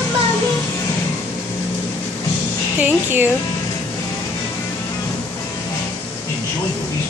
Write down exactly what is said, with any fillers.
Mommy. Thank you. Enjoy the week.